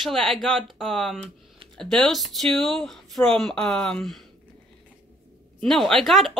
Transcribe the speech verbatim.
Actually, I got um, those two from... Um, no, I got